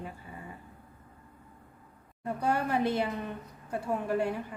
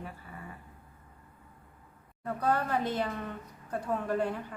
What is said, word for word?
นะคะแล้วก็มาเรียงกระทงกันเลยนะคะ